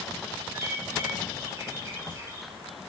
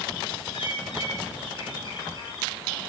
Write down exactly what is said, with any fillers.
(no speech)